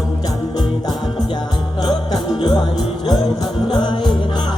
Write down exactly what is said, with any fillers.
จันบุรีตากับยายรักกันอยู่ไว้ช่วยทำไรนะ